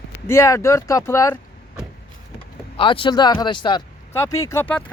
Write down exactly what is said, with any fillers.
Diğer dört kapılar açıldı arkadaşlar. Kapıyı kapat.